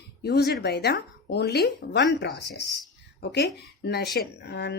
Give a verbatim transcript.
used by the only one process. Okay,